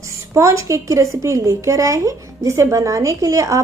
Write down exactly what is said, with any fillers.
sponge cake की recipe लेकर आए हैं, जिसे बनाने के लिए आप